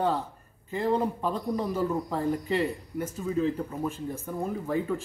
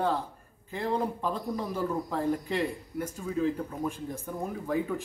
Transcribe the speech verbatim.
కేవలం పదకొండు వందల రూపాయలకే నెక్స్ట్ వీడియో అయితే ప్రమోషన్ చేస్తాను. ఓన్లీ వైట్ వచ్చి